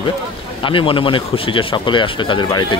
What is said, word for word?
আমি মনে মনে খুশি যে সকলে আসলে তাদের বাড়িতে